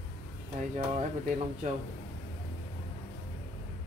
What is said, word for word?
thay cho ép pê tê Long Châu.